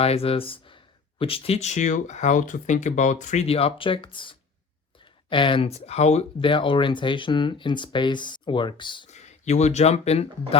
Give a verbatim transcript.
exercises which teach you how to think about three D objects and how their orientation in space works. You will jump in